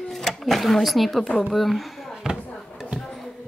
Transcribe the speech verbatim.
Я думаю, с ней попробую.